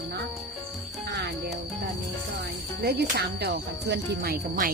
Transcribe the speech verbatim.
เนาะอ่าเดี๋ยวตอนนี้ก็เหลืออยู่สามดอกค่ะส่วนที่ใหม่กับใหม่